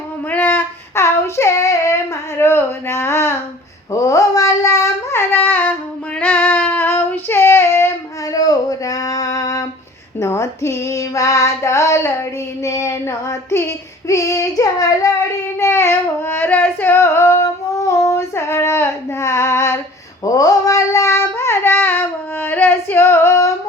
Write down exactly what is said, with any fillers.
હમણાં આવશે મારો રામ, હો વાલા મારા હમણાં આવશે મારો રામ. નથી વાદળડીને નથી વીજળડીને વરસ્યો મુસળધાર, હો વાલા મારા વરસ્યો